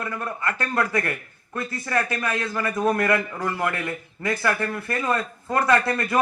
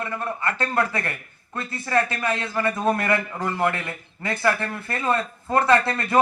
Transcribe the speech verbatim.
number attempt बढ़ते गए, कोई तीसरे अटेम्प्ट में आई ए एस बना तो वो मेरा रोल मॉडल है, नेक्स्ट अटेम्प्ट में फेल हुआ, फोर्थ अटेम्प्ट में जो